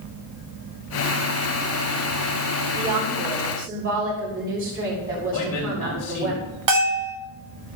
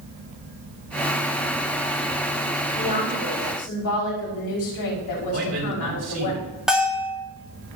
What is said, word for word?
The octopus, symbolic of the new strength that was to come out of the web.